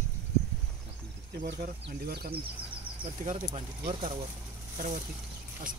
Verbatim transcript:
ते वर करा, फांदी वर करा, वरती करा, ते फांदी वर करा, वर करा, वरती असं